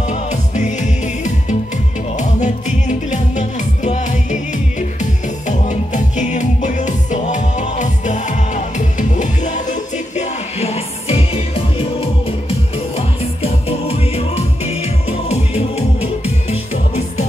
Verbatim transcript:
звезды. Он один для нас двоих, он таким был создан. Украду тебя красивую, ласковую, милую, чтобы с тобой